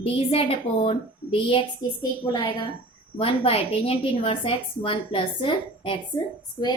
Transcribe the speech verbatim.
D Z upon D x किसके equal आएगा, one by tangent inverse x one plus x square